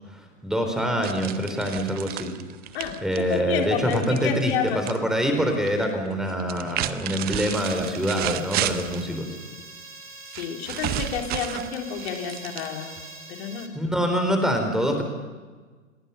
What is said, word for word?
dos años, tres años, algo así. Ah, eh, bien, de hecho es bastante triste pasar por ahí porque era como una, un emblema de la ciudad, ¿no? Para los músicos. Sí, yo pensé que hacía más tiempo que había cerrado, pero no. No, no, no tanto. Dos,